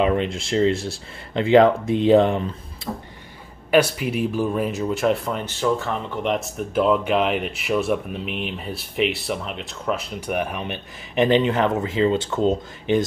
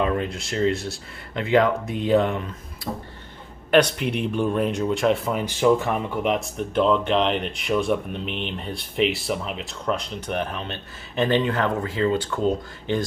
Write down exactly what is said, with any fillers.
Power Ranger series is I've got the um, S P D Blue Ranger, which I find so comical. That's the dog guy that shows up in the meme. His face somehow gets crushed into that helmet. And then you have over here what's cool is